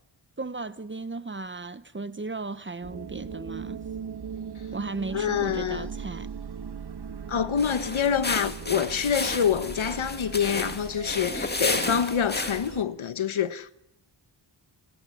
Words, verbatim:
宫保鸡丁的话，除了鸡肉还用别的吗？我还没吃过这道嗯，菜。哦，宫保鸡丁儿的话，我吃的是我们家乡那边，然后就是北方比较传统的，就是